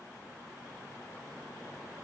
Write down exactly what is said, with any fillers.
(no speech)